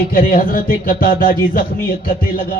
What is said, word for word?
करे हजरत कतादा जी जख्मी कते लगा